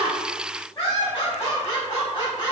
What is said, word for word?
(no speech)